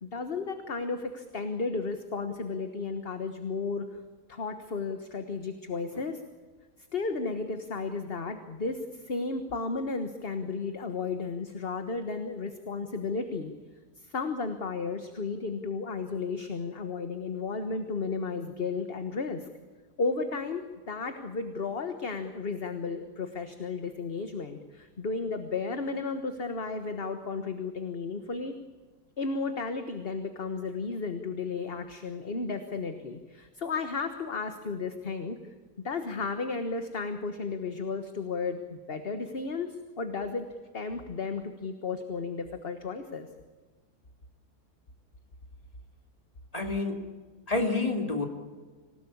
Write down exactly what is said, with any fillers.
Doesn't that kind of extended responsibility encourage more thoughtful, strategic choices? Still, the negative side is that this same permanence can breed avoidance rather than responsibility. Some vampires retreat into isolation, avoiding involvement to minimize guilt and risk. Over time, that withdrawal can resemble professional disengagement, doing the bare minimum to survive without contributing meaningfully. Immortality then becomes a reason to delay action indefinitely. So, I have to ask you this thing: does having endless time push individuals toward better decisions, or does it tempt them to keep postponing difficult choices? I mean, I lean to